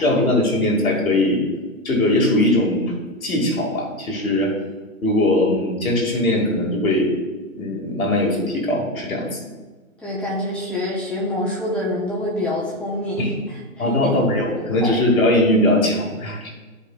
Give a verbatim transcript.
这样不断的训练才可以，这个也属于一种技巧吧。其实如果嗯坚持训练，可能就会嗯慢慢有所提高，是这样子。对，感觉学学魔术的人都会比较聪明。啊，倒倒没有，可能只是表演欲比较强。